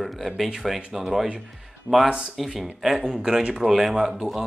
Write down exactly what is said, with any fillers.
é bem diferente do Android. Mas, enfim, é um grande problema do